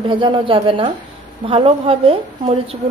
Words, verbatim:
ভেজানো যাবে না। ভালোভাবে মরিচগুলো